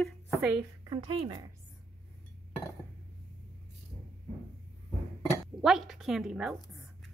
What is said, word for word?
safe containers. White candy melts